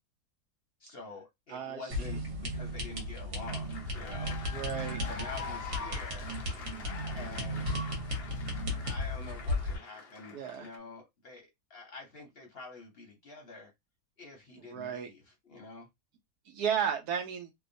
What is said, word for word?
So it I wasn't see. because they didn't get along, you know. Right. But now he's here, and I don't know what could happen. Yeah. You know, they. I I think they probably would be together if he didn't Right. leave. You know. Yeah, that I mean